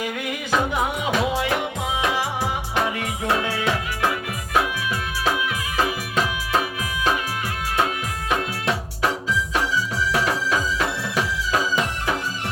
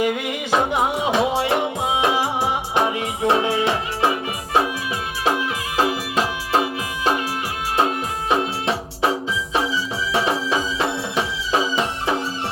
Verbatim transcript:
એવી સગા હોય મારી જોડે